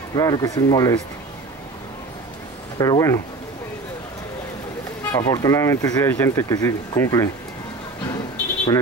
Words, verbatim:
Claro que sí es molesto. Pero bueno, afortunadamente sí hay gente que sí cumple